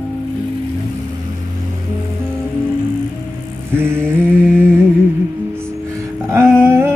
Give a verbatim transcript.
This I